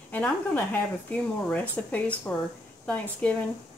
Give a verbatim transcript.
And I'm going to have a few more recipes for Thanksgiving.